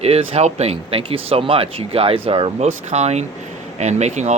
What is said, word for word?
is helping. Thank you so much. You guys are most kind and making all